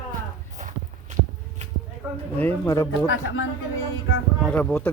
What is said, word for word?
Ay, marabot. Marabot.